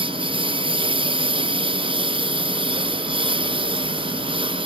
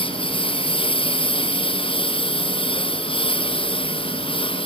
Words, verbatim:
(no speech)